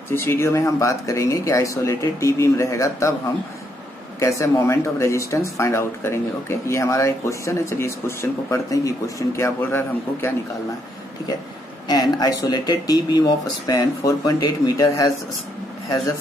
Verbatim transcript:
इस वीडियो में हम बात करेंगे कि आइसोलेटेड टी बीम रहेगा तब हम कैसे moment of resistance find out करेंगे। ओके, ये हमारा एक क्वेश्चन है। चलिए इस क्वेश्चन को पढ़ते हैं कि क्वेश्चन क्या बोल रहा है, हमको क्या निकालना है। ठीक है, an isolated T beam of span four point eight metre has has a